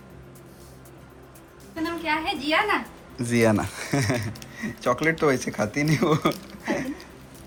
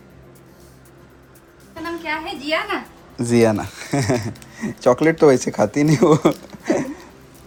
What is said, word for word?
इसका नाम क्या है? जियाना। जियाना। चॉकलेट तो वैसे खाती नहीं वो।